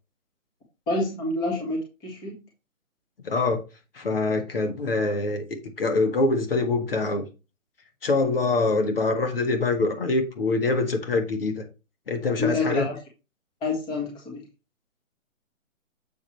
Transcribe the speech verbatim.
كويس الحمد لله عشان ما يشكّش فيك. آه، فكان آآ الج الجو بالنسبة لي ممتع أوي. إن شاء الله نبقى نروح نادي المَرج قريب ونعمل ذكريات جديدة. أنت مش عايز بإذن الله حاجة؟ أكيد. عايز سلامتك يا صديقي.